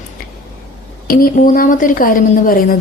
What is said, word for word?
ഇനി മൂന്നാമത്തെ ഒരു കാര്യമെന്ന് പറയുന്നത്